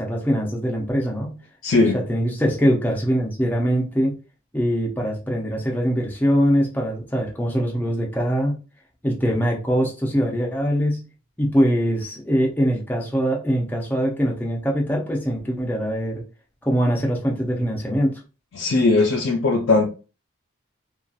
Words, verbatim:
las finanzas de la empresa, ¿no? O sea, Sí, tienen ustedes que educarse financieramente eh, para aprender a hacer las inversiones, para saber cómo son los flujos de caja, el tema de costos y variables. Y pues eh, en el caso, en caso de que no tengan capital, pues tienen que mirar a ver cómo van a ser las fuentes de financiamiento. sí, eso es importante.